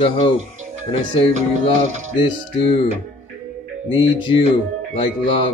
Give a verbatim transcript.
the hope, and I say we love this dude. Need you like love.